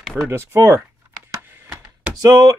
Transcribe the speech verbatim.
for disc four. So